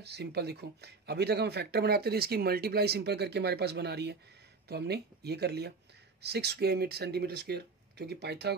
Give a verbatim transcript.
simple देखो अभी तक हम फैक्टर बनाते थे, इसकी मल्टीप्लाई सिंपल करके हमारे पास बना रही है, तो हमने ये कर लिया six square metre centimetre square, क्योंकि पाइथागोरस